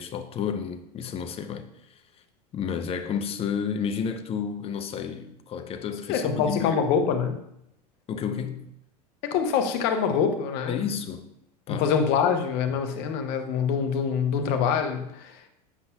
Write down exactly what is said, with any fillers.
este autor, isso eu não sei bem. Mas é como se, imagina que tu, eu não sei qual é que é a tua É definição como para falsificar uma dinheiro. roupa, não é? O que o quê? É como falsificar uma roupa, não É é? isso. Como fazer Pá, um plágio, é a mesma cena, né? De um, de um, de um- de um trabalho.